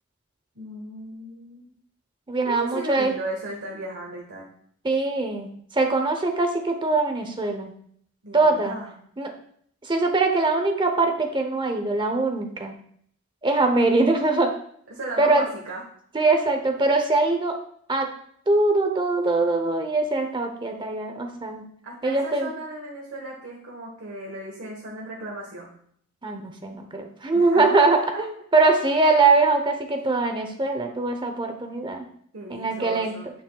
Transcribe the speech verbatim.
Viajaba Ese mucho ahí. lindo eso de estar viajando y tal. Sí, se conoce casi que toda Venezuela. De Toda. verdad. No, si supiera que la única parte que no ha ido, la única, es a Mérida. Esa es la más Pero, básica. sí, exacto, pero se ha ido a todo, todo, todo, todo, y ese ha estado quieta allá. O sea, Hasta yo esa estoy, zona de Venezuela que es como que le dicen zona de reclamación. ay, no sé, no creo. Pero sí, él ha viajado casi que toda Venezuela, tuvo esa oportunidad. Qué en aquel dichoso. entonces.